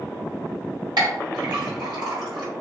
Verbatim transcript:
(no speech)